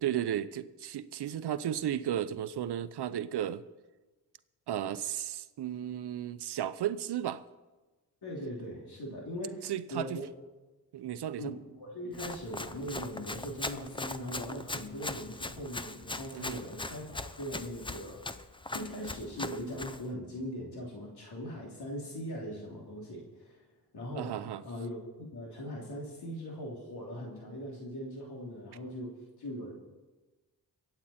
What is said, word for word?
对对对，就其其实它就是一个怎么说呢？它的一个呃嗯小分支吧，对对对，是的，因为是它就我你说你说。嗯，我是一开始玩那个美术生涯三，然后玩了很多年之后呢，然后那个开发出了那个一开始是有一张图很经典，叫什么澄海三 C 还是什么东西，然啊哈后哈。呃有呃澄海三 C 之后火了很长一段时间之后呢，然后就就有